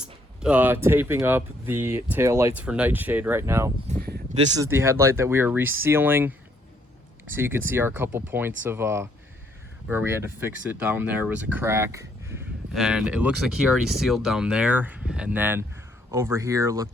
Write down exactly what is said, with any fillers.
uh, taping up the taillights for Nightshade right now. This is the headlight that we are resealing. So you can see our couple points of uh, where we had to fix it. Down there was a crack. And it looks like he already sealed down there. And then over here, look